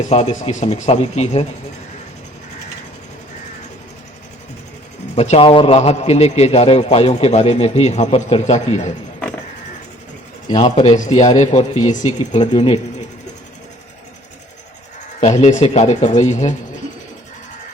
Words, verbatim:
साथ इसकी समीक्षा भी की है। बचाव और राहत के लिए किए जा रहे उपायों के बारे में भी यहाँ पर चर्चा की है। यहाँ पर एस डी आर एफ और पी एस सी की फ्लड यूनिट पहले से कार्य कर रही है।